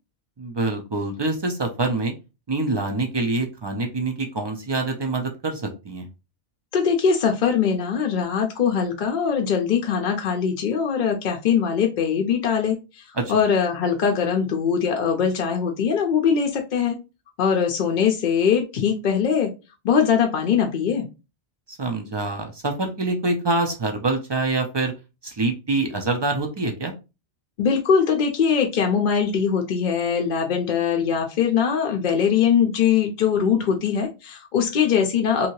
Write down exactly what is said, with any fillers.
बिल्कुल, तो इससे सफ़र में नींद लाने के लिए खाने-पीने की कौन-सी आदतें मदद कर सकती हैं? तो देखिए सफर में ना रात को हल्का और जल्दी खाना खा लीजिए और कैफीन वाले पेय भी टालें। अच्छा। और हल्का गर्म दूध या हर्बल चाय होती है ना वो भी ले सकते हैं। और सोने से ठीक पहले बहुत ज्यादा पानी ना पिए। समझा। सफ़र के लिए कोई ख़ास हर्बल चाय या फिर स्लीप टी असरदार होती है क्या? बिल्कुल, तो देखिए कैमोमाइल टी होती है, लैवेंडर या फिर ना वेलेरियन जी जो रूट होती है, उसके जैसी ना